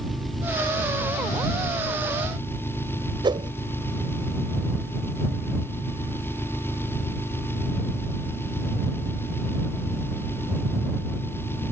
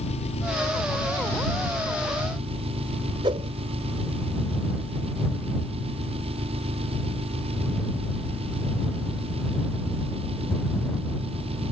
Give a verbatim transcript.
(no speech)